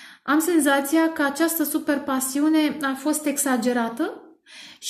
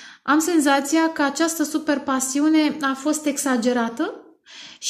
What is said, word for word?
Am senzația că această superpasiune a fost exagerată